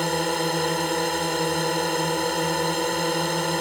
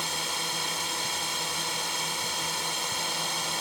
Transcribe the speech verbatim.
(no speech)